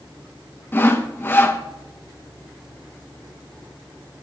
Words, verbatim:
(no speech)